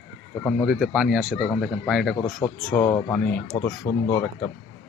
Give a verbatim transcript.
যখন নদীতে পানি আসে তখন দেখেন পানিটা কত স্বচ্ছ পানি, কত সুন্দর একটা